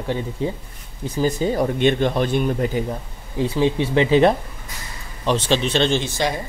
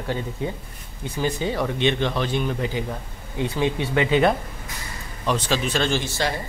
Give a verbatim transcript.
करे देखिए इसमें से और गियर के हाउसिंग में बैठेगा, इसमें एक पीस बैठेगा और उसका दूसरा जो हिस्सा है